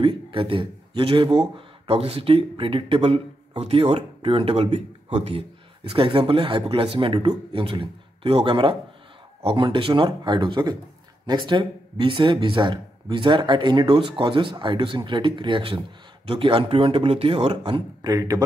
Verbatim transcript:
भी कहते हैं। ये जो है वो टॉक्सिसिटी प्रेडिक्टेबल होती है और प्रिवेंटेबल भी होती है। इसका एग्जांपल है हाइपोग्लाइसीमिया ड्यू टू इंसुलिन। तो ये होगा मेरा ऑगमेंटेशन और हाई डोज। ओके, नेक्स्ट है बी से है बिजायर। बिजायर at any dose causes idiosyncratic reaction, जो कि अनप्रिवेंटेबल होती है और अनप्रेडिक्टेबल